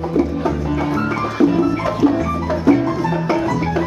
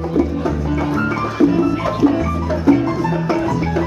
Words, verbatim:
(no speech)